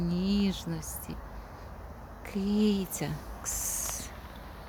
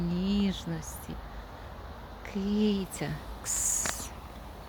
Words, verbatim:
ніжності. Киця. Кс.